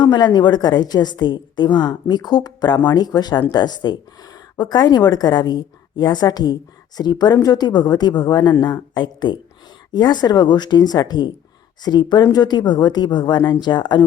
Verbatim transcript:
मला निवड करायची असते तेव्हा मी खूप प्रामाणिक व शांत असते व काय निवड करावी यासाठी श्री परमज्योती भगवती भगवानांना ऐकते. या सर्व गोष्टींसाठी श्री परमज्योती भगवती भगवानांच्या अनु